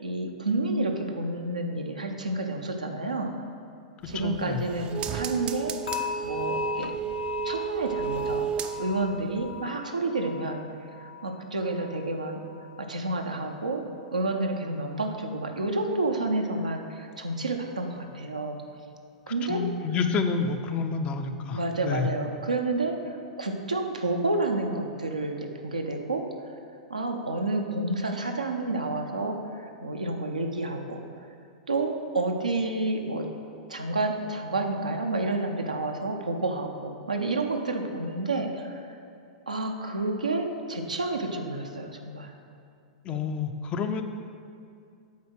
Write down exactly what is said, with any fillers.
이 국민이 이렇게 보는 일이 할 지금까지는 없었잖아요. 그쵸. 네. 지금까지는 뭐 하는데 뭐 이렇게 청문회장에서 의원들이 막 소리 지르면 어 그쪽에서 되게 막 "아 죄송하다." 하고 의원들은 계속 면박 주고 막 요 정도 선에서만 정치를 봤던 것 같아요. 그쵸. 근데 뉴스에는 뭐 그런 것만 나오니까. 맞아요, 네. 맞아요. 그랬는데 국정 보고라는 것들을 이제 보게 되고 아 어느 공사 사장이 나와서 뭐 이런 걸 얘기하고 또 어디 뭐 장관 장관인가요? 막 이런 사람들이 나와서 보고하고 막 이제 이런 것들을 보는데 아 그게 제 취향이 될 줄 몰랐어요 정말. 어 그러면